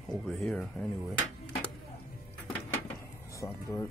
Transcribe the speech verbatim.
over here anyway. Sock dart.